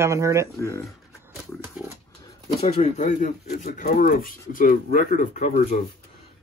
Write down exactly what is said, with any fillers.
Haven't heard it. Yeah, pretty cool. It's actually, it's a cover of, it's a record of covers of